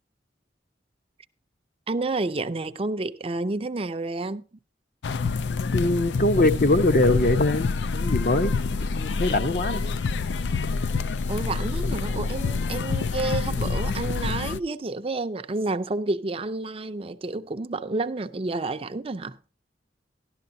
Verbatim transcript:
Anh ơi, dạo này công việc ờ, như thế nào rồi anh? Ừ, công việc thì vẫn đều đều vậy thôi em, không có gì mới. Thấy rảnh quá. Ủa rảnh lắm hả? Ủa em em nghe hôm bữa anh nói giới thiệu với em là anh làm công việc gì online mà kiểu cũng bận lắm nè, giờ lại rảnh rồi hả?